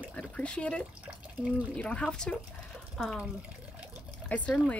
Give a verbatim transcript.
I'd appreciate it. You don't have to. Um, I certainly